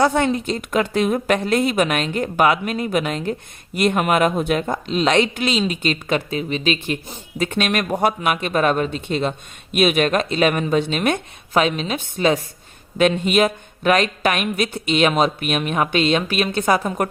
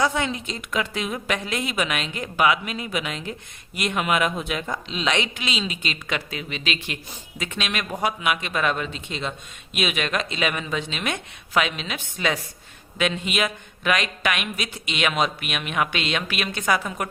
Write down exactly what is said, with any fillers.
सा इंडिकेट करते हुए पहले ही बनाएंगे, बाद में नहीं बनाएंगे। ये हमारा हो जाएगा लाइटली इंडिकेट करते हुए। देखिए दिखने में बहुत ना के बराबर दिखेगा। ये हो जाएगा इलेवन बजने में five minutes less. Then here right time with A M और पी एम। यहाँ पे ए एम पी एम के साथ हमको